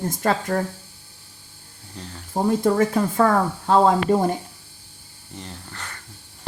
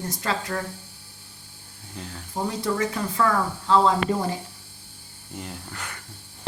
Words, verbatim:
instructor yeah. for me to reconfirm how I'm doing it. Yeah.